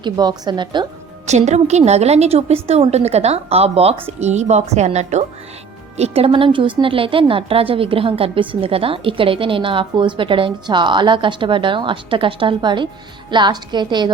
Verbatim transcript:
కి బాక్స్ అన్నట్టు చంద్రముఖి నగలన్నీ చూపిస్తూ ఉంటుంది కదా, ఆ బాక్స్ ఈ బాక్సే అన్నట్టు. ఇక్కడ మనం చూసినట్లయితే నటరాజ విగ్రహం కనిపిస్తుంది కదా, ఇక్కడైతే నేను ఆ పోజ్ పెట్టడానికి చాలా కష్టపడ్డాను. అష్ట కష్టాలు పడి లాస్ట్కి అయితే ఏదో